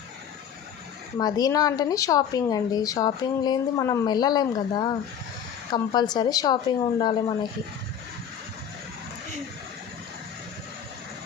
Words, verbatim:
మదీనా అంటేనే షాపింగ్ అండి. షాపింగ్ లేనిది మనం వెళ్ళలేం కదా, కంపల్సరీ షాపింగ్ ఉండాలి మనకి.